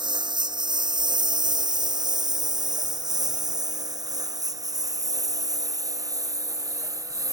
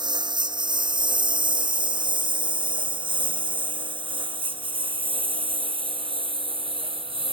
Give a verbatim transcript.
(no speech)